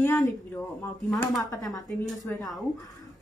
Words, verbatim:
Yeah, ni video mau di mana mata tema temi le sue tahu.